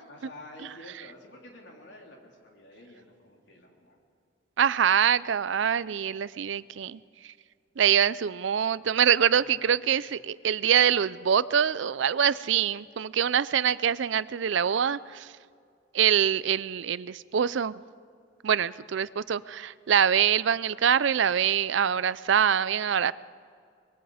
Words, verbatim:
Ajá, es cierto. Sí, porque te enamora de la personalidad de ella, no como que de la mamá. Ajá, cabal, y él así de que la lleva en su moto. Me recuerdo que creo que es el día de los votos o algo así, como que una cena que hacen antes de la boda. El, el, el esposo, bueno, el futuro esposo, la ve, él va en el carro y la ve abrazada, bien abrazada.